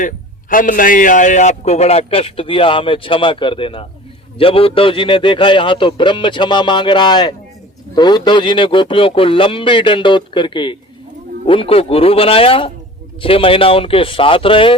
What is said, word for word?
हम नहीं आए, आपको बड़ा कष्ट दिया, हमें क्षमा कर देना। जब उद्धव जी ने देखा यहाँ तो ब्रह्म क्षमा मांग रहा है, तो उद्धव जी ने गोपियों को लंबी डंडोत करके उनको गुरु बनाया। छह महीना उनके साथ रहे।